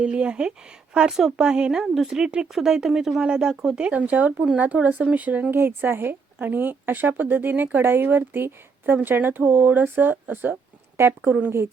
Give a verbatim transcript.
आहे. फार सोपं आहे ना. दुसरी ट्रिक सुद्धा इथं मी तुम्हाला दाखवते. चमच्यावर पुन्हा थोडंसं मिश्रण घ्यायचं आहे आणि अशा पद्धतीने कढाईवरती चमच्यानं थोडंसं असं टॅप करून घ्यायचं.